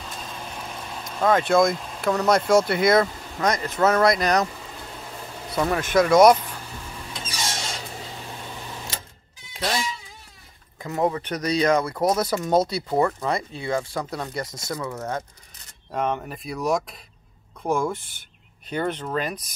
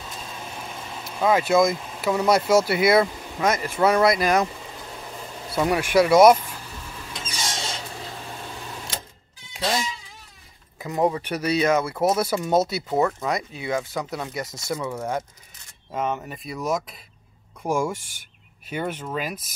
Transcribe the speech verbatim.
Alright, Joey, coming to my filter here. Right, it's running right now. So I'm going to shut it off. Okay. Come over to the, uh, we call this a multi-port, right? You have something, I'm guessing, similar to that. Um, and if you look close, here is rinse.